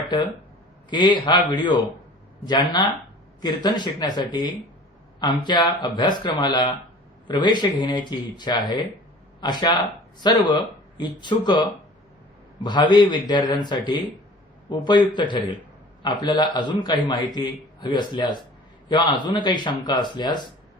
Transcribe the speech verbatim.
वाटतं की हा व्हिडिओ ज्यांना कीर्तन शिकण्यासाठी आमच्या अभ्यासक्रमाला प्रवेश घेण्याची इच्छा आहे अशा सर्व इच्छुक भावी विद्यार्थ्यांसाठी उपयुक्त ठरेल. आपल्याला अजून काही माहिती हवी असल्यास किंवा अजून काही शंका असल्यास